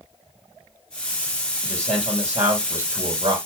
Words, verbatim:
Descent on the south was too abrupt.